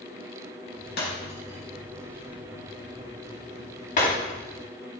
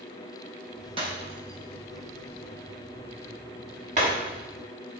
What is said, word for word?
(no speech)